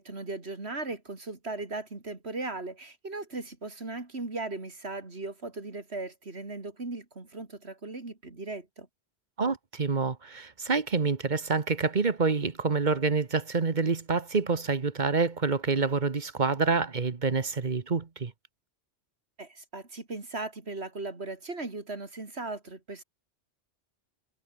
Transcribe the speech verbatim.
Permettono di aggiornare e consultare i dati in tempo reale. Inoltre si possono anche inviare messaggi o foto di referti, rendendo quindi il confronto tra colleghi più diretto. Ottimo. Sai che mi interessa anche capire poi come l'organizzazione degli spazi possa aiutare quello che è il lavoro di squadra e il benessere di tutti. Beh, spazi pensati per la collaborazione aiutano senz'altro il personale